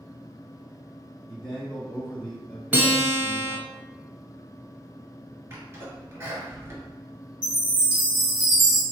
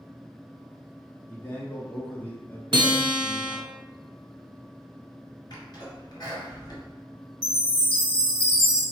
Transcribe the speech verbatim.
He dangled over the abyss in the mountain.